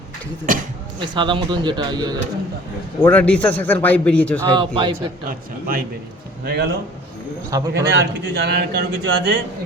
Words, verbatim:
ঠিক আছে, এই সাদা মতন যেটা ইয়ে গেছে ওটা ডিসট্রাকশন পাইপ বেরিয়েছে সাইড থেকে। পাইপেরটা আচ্ছা পাইপ বেরিয়েছে হয়ে গেল। এখানে আর কিছু জানার কারো কিছু আছে?